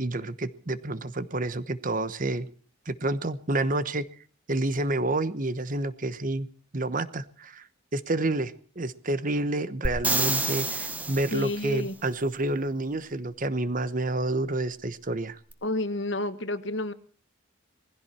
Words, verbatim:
Y yo creo que de pronto fue por eso que todo se, de pronto una noche él dice me voy y ella se enloquece y lo mata. Es terrible, es terrible realmente ver lo que Sí. han sufrido los niños, es lo que a mí más me ha dado duro de esta historia. Uy, no, creo que no me